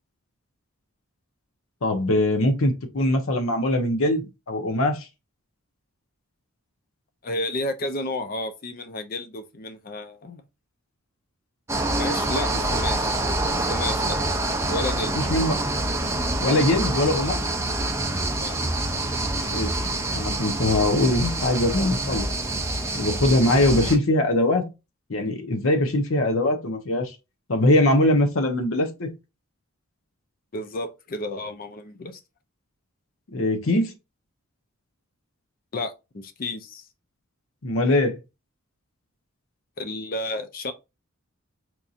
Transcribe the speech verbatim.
طب آه، ممكن تكون مثلا معمولة من جلد أو قماش؟ هي ليها كذا نوع، اه في منها جلد وفي منها قماش. لا مش قماش، مش قماش لا، ولا جلد. مفيش منها ولا جلد ولا قماش؟ لا. أنا كنت هقول حاجة تانية خالص. وباخدها معايا وبشيل فيها أدوات. يعني إزاي بشيل فيها أدوات وما فيهاش؟ طب هي معمولة مثلا من بلاستيك؟ بالظبط كده، اه معمولة من بلاستيك. آه، كيس؟ لا مش كيس. أمال إيه؟ الشنطة.